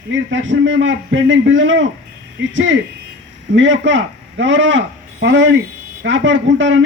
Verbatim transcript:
మీరు తక్షణమే మా పెండింగ్ బిల్లును ఇచ్చి మీ యొక్క గౌరవ పదవిని కాపాడుకుంటారని